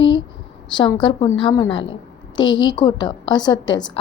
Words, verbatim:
शंकर पुन्हा म्हणाले, तेही खोटं, असत्यच.